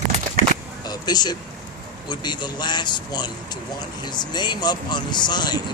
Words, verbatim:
Uh, Bishop would be the last one to want his name up on the sign.